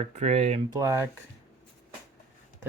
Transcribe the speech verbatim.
gray and black.